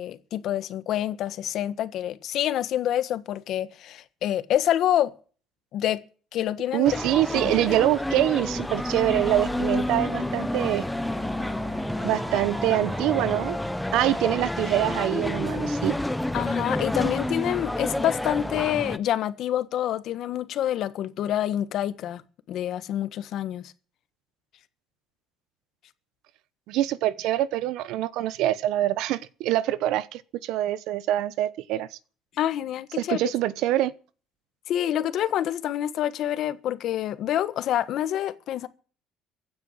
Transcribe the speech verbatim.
eh, tipo de cincuenta, sesenta, que siguen haciendo eso porque eh, es algo de que lo tienen Uh, de... sí, sí, yo, yo lo busqué y es súper chévere. La vestimenta es bastante, bastante antigua, ¿no? Ah, y tienen las tijeras ahí en la mano, sí. Ajá, y también tienen, es bastante llamativo todo, tiene mucho de la cultura incaica de hace muchos años. Oye, súper chévere, Perú, no, no conocía eso, la verdad. Es la primera vez que escucho de eso, de esa danza de tijeras. Ah, genial, qué Se escucha chévere. súper chévere. Sí, lo que tú me cuentas también estaba chévere porque veo, o sea, me hace pensar